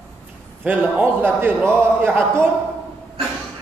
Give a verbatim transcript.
Fil uzlati raihatun